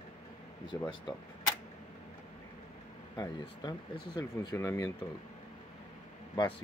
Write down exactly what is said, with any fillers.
y se va a stop. Ahí está, ese es el funcionamiento básico.